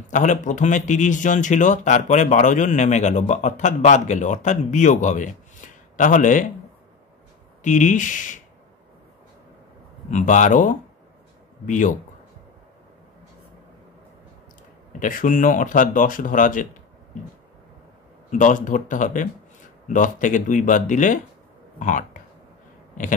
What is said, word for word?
তাহলে প্রথমে তিরিশ জন ছিল, তারপরে বারো জন নেমে গেল অর্থাৎ বাদ গেল, অর্থাৎ বিয়োগ হবে। তাহলে তিরিশ বারো বিয়োগ, এটা শূন্য অর্থাৎ দশ ধরা যে দশ ধরতে হবে, দশ থেকে দুই বাদ দিলে আট।